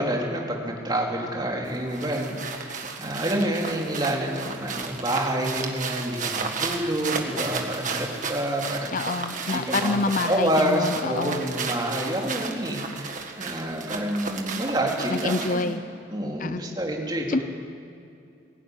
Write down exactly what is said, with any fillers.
Lalo na 'pag nag-travel ka, eh, iba, ah, alam mo yun, iniilalim mo ang ano, bahay ganyan, hindi ka makatulog, 'di ba, parang ka, parang Oo, na hindi ka parang namamatay ka makapagbawas, na, oo, oo. namamahay ako ano, eh, ah, parang wala, chill lang. Nag-enjoy. Oo, Mm. basta enjoy.